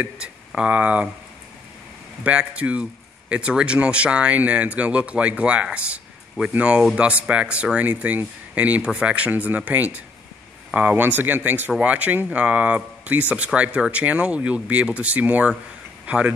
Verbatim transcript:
it uh, back to its original shine, and it's going to look like glass with no dust specks or anything, any imperfections in the paint. Uh, once again, thanks for watching. Uh, please subscribe to our channel. You'll be able to see more how to